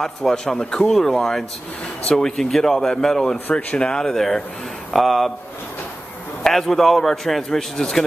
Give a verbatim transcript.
hot flush on the cooler lines so we can get all that metal and friction out of there. Uh, as with all of our transmissions, it's going to